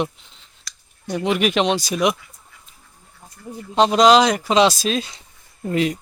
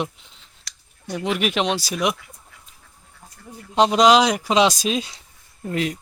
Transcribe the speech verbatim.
মুরগি কেমন ছিল। আমরা এখন আছি ওই